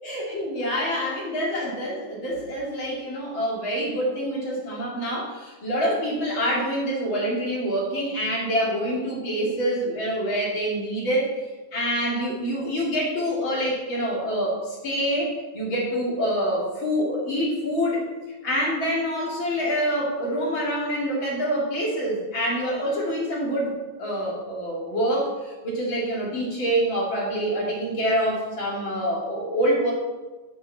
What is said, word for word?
Yeah, yeah. I mean, there's a this this is like, you know, a very good thing which has come up now. A lot of people are doing this voluntary working, and they are going to places where, where they need it, and you you you get to uh, like, you know, uh, stay. You get to uh, food, eat food, and then also uh, roam around and look at the places. And you are also doing some good uh, uh, work, which is like, you know, teaching, or probably uh, taking care of some uh, o- old